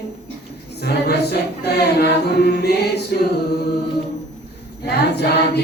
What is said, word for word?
സർവശക്തനാകും Yeshu Raja